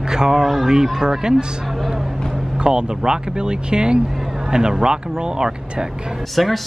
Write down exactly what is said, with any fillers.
Carl Lee Perkins, called the Rockabilly King and the Rock and Roll Architect. Singer